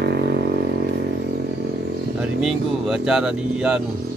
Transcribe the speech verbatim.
Hari Minggu acara di anu